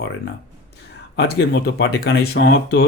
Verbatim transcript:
করে না। আজকের মতো পাঠ এখানেই সমাপ্ত।